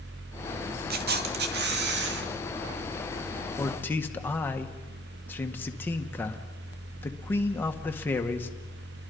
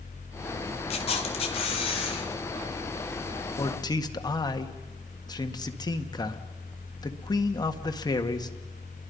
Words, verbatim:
Artist I, twenty sixteen, the Queen of the Fairies.